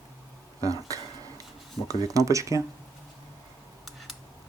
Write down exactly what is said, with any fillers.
Так, бокові кнопочки.